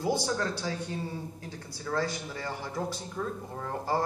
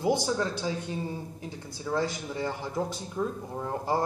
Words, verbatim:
We've also got to take in, into consideration that our hydroxy group, or our